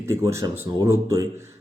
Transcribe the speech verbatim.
कित्येक वर्षापासून ओळखतोय